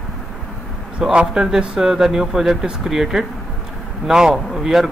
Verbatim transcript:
So after this uh, the new project is created. Now we are